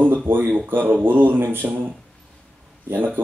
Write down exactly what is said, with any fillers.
வந்து போய் உட்கார்ற ஒரு ஒரு நிமிஷமும் எனக்கு